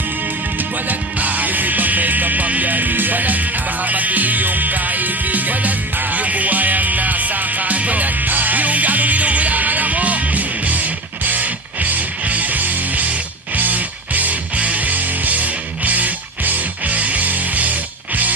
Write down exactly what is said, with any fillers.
Walang ay, yung ibang may kapangyarihan. Walang ay, baka pati yung kaibigan. Walang ay, yung buhay ang nasa kano. Walang ay, yung gagong inuulangan ako.